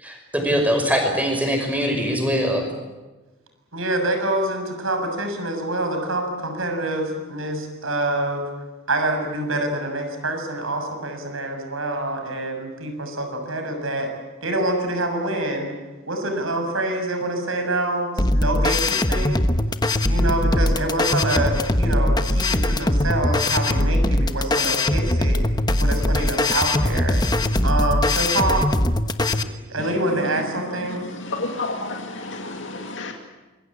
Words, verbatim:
to build those type of things in their community as well. Yeah, that goes into competition as well. The comp- competitiveness of I gotta do better than the next person also plays in there as well. And people are so competitive that they don't want you to have a win. What's the um, phrase they want to say now? No gain, thing. You know, because everyone's trying to, you know, keep it to themselves how they make it before someone gets it, when it's putting them out there. Um, so Paul, I know you wanted to ask something.